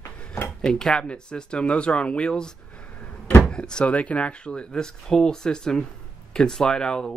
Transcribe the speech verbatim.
and cabinet system. Those are on wheels, so they can actually, this whole system can slide out of the